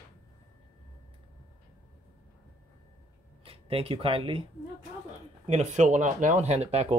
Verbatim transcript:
Thank you kindly. No problem. I'm going to fill one out now and hand it back over.